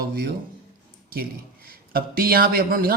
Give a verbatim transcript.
अवयव के लिए। अब टी यहाँ पे अपन लिखा